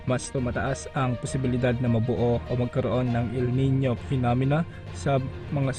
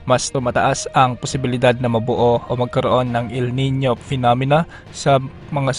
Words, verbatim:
mas tumataas ang posibilidad na mabuo o magkaroon ng El Niño phenomena sa mga